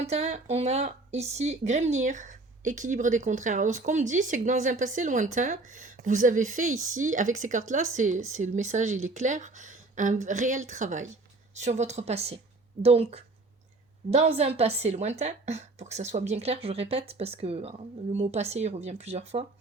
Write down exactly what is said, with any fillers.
On a ici Grimnir, équilibre des contraires. Alors, ce qu'on me dit, c'est que dans un passé lointain, vous avez fait ici, avec ces cartes-là, c'est le message, il est clair, un réel travail sur votre passé. Donc, dans un passé lointain, pour que ça soit bien clair, je répète, parce que hein, le mot passé, il revient plusieurs fois,